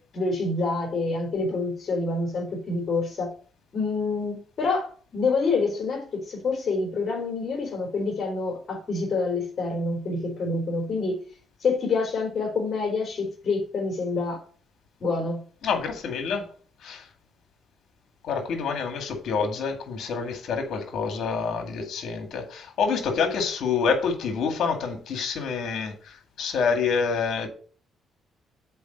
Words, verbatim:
velocizzate, anche le produzioni vanno sempre più di corsa. Mhmm, però devo dire che su Netflix forse i programmi migliori sono quelli che hanno acquisito dall'esterno, quelli che producono. Quindi se ti piace anche la commedia, Schitt's Creek mi sembra buono. No, grazie mille. Guarda, qui domani hanno messo pioggia e comincerò a iniziare qualcosa di decente. Ho visto che anche su Apple T V fanno tantissime serie